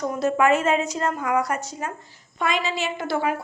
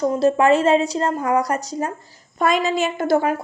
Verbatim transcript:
সমুদ্রের পাড়েই দাঁড়িয়েছিলাম, হাওয়া খাচ্ছিলাম। ফাইনালি একটা দোকান